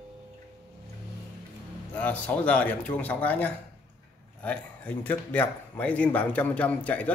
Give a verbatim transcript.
À, sáu giờ điểm chuông sóng cái nhá. Đấy, hình thức đẹp, máy zin bảo một trăm phần trăm chạy rất